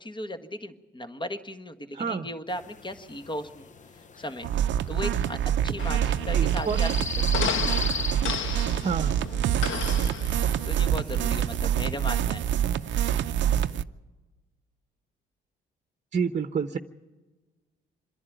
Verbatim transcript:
चीज़ें हो जाती थी कि नंबर एक चीज़ नहीं होती, लेकिन एक हाँ। ये होता है आपने क्या सीखा उस मो समय। तो वो एक अ, अच्छी मानसिकता जी, के बहुत साथ-साथ हाँ। तो जी बहुत ज़रूरी है मतलब मेरा मानना है। जी, बिल्कुल सही।